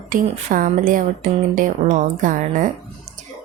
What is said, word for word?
Outing family ഔട്ടിങ്ങിൻ്റെ വ്ളോഗാണ്.